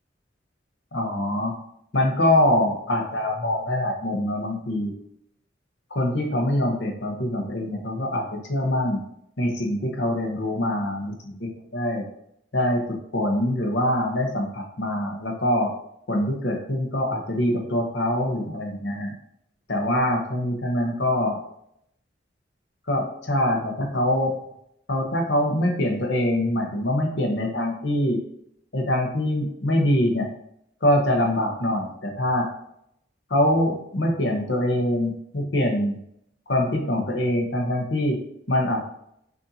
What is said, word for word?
อ๋อมันก็อาจจะมองได้หลายมุมนะบางทีคนที่เขาไม่ยอมเปลี่ยนความคิดของตัวเองเนี่ยเขาก็อาจจะเชื่อมั่นในสิ่งที่เขาเรียนรู้มาในสิ่งที่เขาได้ได้ฝึกฝนหรือว่าได้สัมผัสมาแล้วก็ผลที่เกิดขึ้นก็อาจจะดีกับตัวเขาหรืออะไรอย่างเงี้ยฮะแต่ว่าทั้งนี้ทั้งนั้นก็ ก็ใช่ครับถ้าเขาเขาถ้าเขาไม่เปลี่ยนตัวเองหมายถึงว่าไม่เปลี่ยนในทางที่ในทางที่ไม่ดีเนี่ยก็จะลำบากหน่อยแต่ถ้าเขาไม่เปลี่ยนตัวเองไม่เปลี่ยนความคิดของตัวเองทั้งทั้งที่มันอาจ